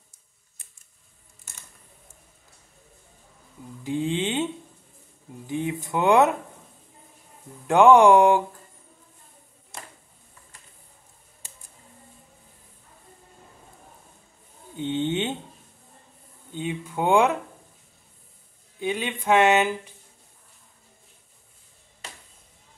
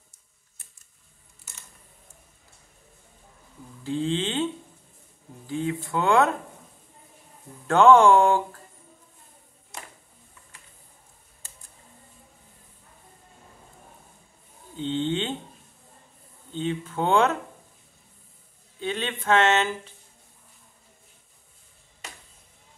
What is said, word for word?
D. D for dog. E. E for elephant.